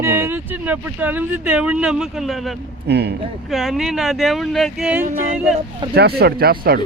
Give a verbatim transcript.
నేను చిన్నప్పటి నుంచి దేవుడిని నమ్ముకున్నాను, కానీ నా దేవుడు నాకేం చేయలేదు. చేస్తాడు చేస్తాడు